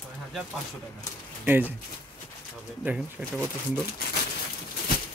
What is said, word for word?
ছয় হাজার পাঁচশো টাকা। এই যে দেখেন সেটা কত সুন্দর।